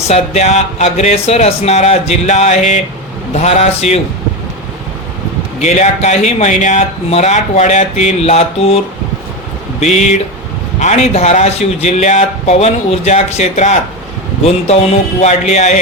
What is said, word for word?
सध्या अग्रेसर असणारा जिल्हा आहे धाराशिव। गेल्या काही महिन्यात मराठवाड्यातील लातूर, बीड आणि धाराशिव जिल्ह्यात पवन ऊर्जा क्षेत्रात गुंतवणूक वाढली आहे।